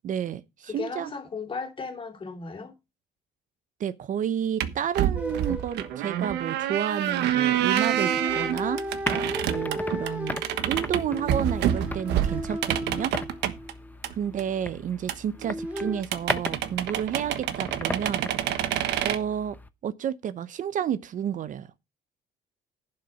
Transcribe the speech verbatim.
네. 그게 항상 심장 공부할 때만 그런가요? 네. 거의 다른 거를 제가 뭐 좋아하는 뭐 음악을 듣거나 뭐 그런 운동을 하거나 이럴 때는 괜찮거든요. 근데 인제 진짜 집중해서 공부를 해야겠다 그러면 어 어쩔 때 막 심장이 두근거려요.